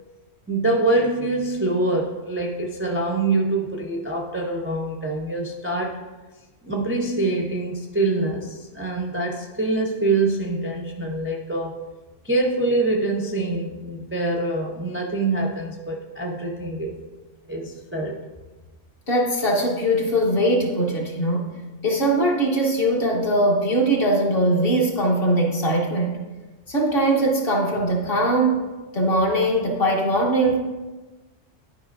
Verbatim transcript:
The world feels slower, like it's allowing you to breathe after a long time. You start appreciating stillness, and that stillness feels intentional, like a carefully written scene where uh, nothing happens but everything is felt. That's such a beautiful way to put it, you know. December teaches you that the beauty doesn't always come from the excitement. Sometimes it's come from the calm, the morning, the quiet morning.